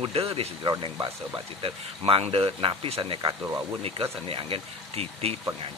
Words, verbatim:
muda di sejarah bahasa bahasa kita mangde napi sana katur wawu nikah sana angin titi penganjur.